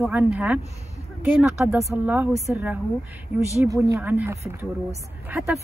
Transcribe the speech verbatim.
عنها كان قدس الله سره يجيبني عنها في الدروس. حتى في